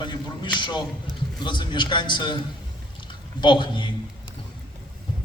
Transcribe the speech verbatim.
Panie burmistrzu, drodzy mieszkańcy Bochni,